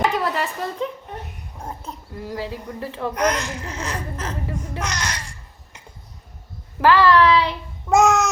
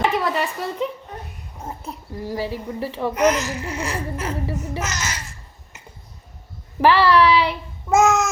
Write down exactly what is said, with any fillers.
పోతావా స్కూల్కి? Very good choco. గుడ్డు గుడ్డు గుడ్డు గుడ్డు గుడ్డు. బాయ్.